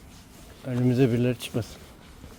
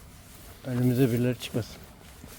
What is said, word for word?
Önümüze birileri çıkmasın.